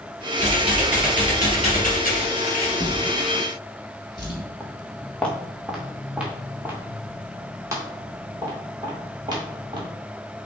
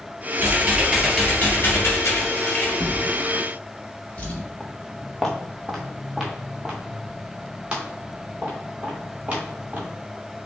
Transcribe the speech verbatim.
(no speech)